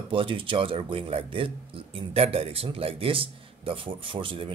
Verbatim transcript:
positive charge are going like this, in that direction, like this, the force eleven